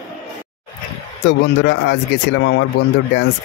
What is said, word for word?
তো বন্ধুরা আজ গেছিলাম আমার বন্ধুর ড্যান্স